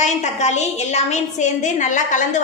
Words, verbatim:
வெங்காயம் தக்காளி எல்லாமே சேர்ந்து நல்லா கலந்து